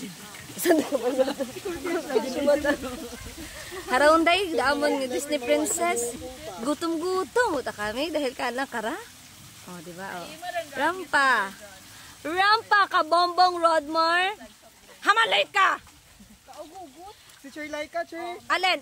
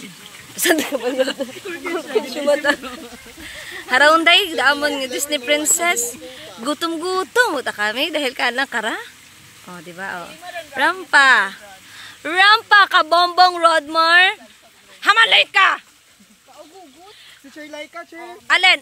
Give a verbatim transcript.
Saan ka ba sa ito? Haraunday, daamon ng Disney Princess. Gutom-gutom. Uta kami dahil ka lang kara. O, oh, diba? Oh. Rampa. Rampa ka, Bongbong Rodmore. Hamalay ka! Teacher Laika, Che. Alin?